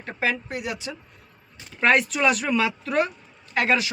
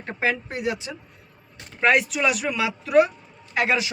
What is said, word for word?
একটা প্যান্ট পেয়ে যাচ্ছেন, প্রাইস চলে আসবে মাত্র এগারোশো